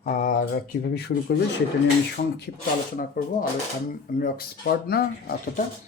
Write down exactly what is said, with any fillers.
আর কীভাবে শুরু করবে সেটা নিয়ে আমি সংক্ষিপ্ত আলোচনা করবো। আমি আমি এক্সপার্ট না এতটা,